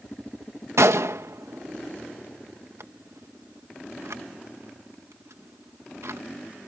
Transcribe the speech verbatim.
(no speech)